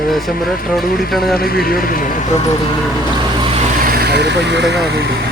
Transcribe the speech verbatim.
ഏകദേശം ഒരു എട്ടരോട് കൂടിയിട്ടാണ് ഞാൻ വീഡിയോ എടുക്കുന്നത്. എട്ടരമ്പോട് കൂടി അതിൽ പയ്യോടെ കാണുന്നുണ്ട്.